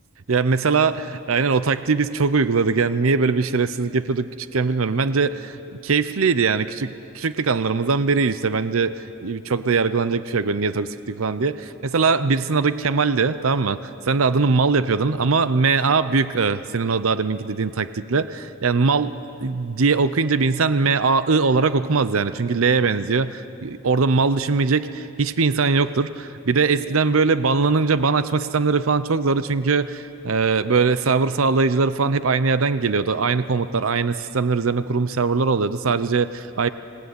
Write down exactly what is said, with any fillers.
Ya mesela aynen o taktiği biz çok uyguladık. Yani niye böyle bir şerefsizlik yapıyorduk küçükken bilmiyorum. Bence keyifliydi yani. Küçük küçüklük anılarımızdan biri işte. Bence çok da yargılanacak bir şey yok. Böyle niye toksiklik falan diye. Mesela birisinin adı Kemal'di, tamam mı? Sen de adını Mal yapıyordun ama M A büyük I. Senin o daha deminki dediğin taktikle. Yani Mal diye okuyunca bir insan M A I olarak okumaz yani. Çünkü L'ye benziyor. Orada mal düşünmeyecek hiçbir insan yoktur. Bir de eskiden böyle banlanınca ban açma sistemleri falan çok zordu çünkü e, böyle server sağlayıcıları falan hep aynı yerden geliyordu. Aynı komutlar, aynı sistemler üzerine kurulmuş serverlar oluyordu. Sadece